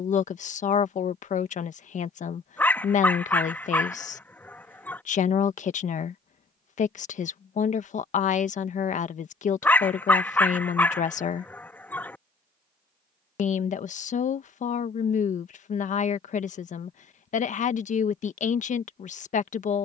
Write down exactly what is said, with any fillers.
look of sorrowful reproach on his handsome, melancholy face. General Kitchener fixed his wonderful eyes on her out of his gilt photograph frame on the dresser. A dream that was so far removed from the higher criticism that it had to do with the ancient, respectable,